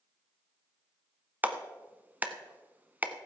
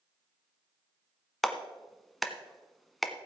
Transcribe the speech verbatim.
(no speech)